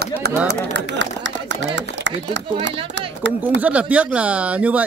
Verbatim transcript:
Đấy, cũng, cũng cũng rất là tiếc là như vậy.